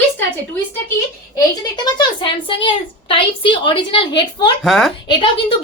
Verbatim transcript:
twist আছে, টুইস্টটা কি এই যে দেখতে পাচ্ছ স্যামসাং এর টাইপ সি অরিজিনাল হেডফোন, এটাও কিন্তু